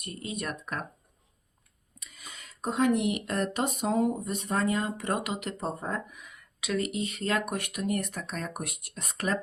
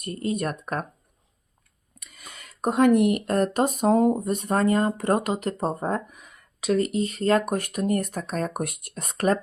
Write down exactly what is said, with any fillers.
i dziadka. Kochani, to są wyzwania prototypowe, czyli ich jakość to nie jest taka jakość sklepu,